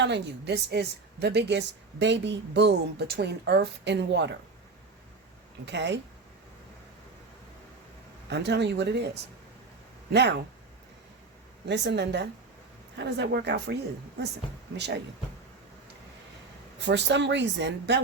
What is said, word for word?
I'm telling you, this is the biggest baby boom between earth and water. Okay? I'm telling you what it is. Now, listen, Linda. How does that work out for you? Listen, let me show you. For some reason, Bella